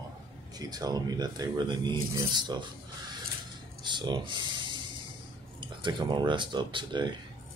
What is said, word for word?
keep telling me that they really need me and stuff. So I think I'm gonna rest up today.